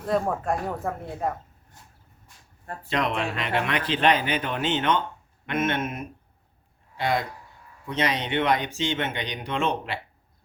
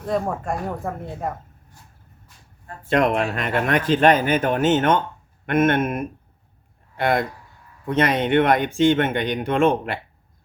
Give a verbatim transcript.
เอื้อหมดกันอยู่จำเนียนแล้วเจ้าวันหากันมาคิดไล่ในตอนนี้เนาะมันนั่นเอ่อผู้ใหญ่หรือว่า เอฟ ซี เพิ่นก็เห็นทั่วโลกแหละ